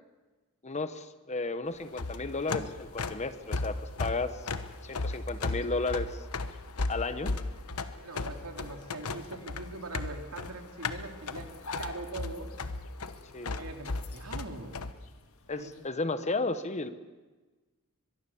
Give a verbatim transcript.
unos, eh, unos cincuenta mil dólares el cuatrimestre, o sea, pues pagas ciento cincuenta mil dólares al año. No, eso es demasiado, es suficiente para viajar si bien es caro todos. Sí. Es demasiado. Es, es demasiado, sí.